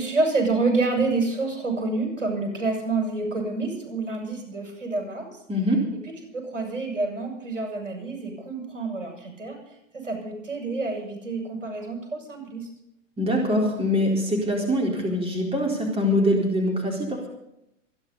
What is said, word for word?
Sûr, c'est de regarder des sources reconnues comme le classement The Economist ou l'indice de Freedom House. Et Mhm. puis, tu peux croiser également plusieurs analyses et comprendre leurs critères. Ça, ça peut t'aider à éviter les comparaisons trop simplistes. D'accord, mais ces classements, ils privilégient pas un certain modèle de démocratie parfois?